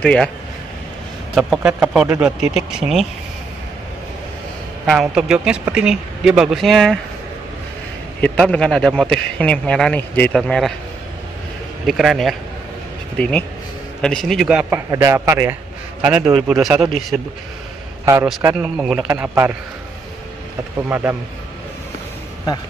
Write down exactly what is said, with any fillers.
itu ya. Kita pocket cup holder dua titik sini. Nah, untuk joknya seperti ini. Dia bagusnya hitam dengan ada motif ini merah nih, jahitan merah. Jadi keren ya. Seperti ini. Dan di sini juga apa? Ada apar ya. Karena dua ribu dua puluh satu diharuskan menggunakan apar atau pemadam. Nah,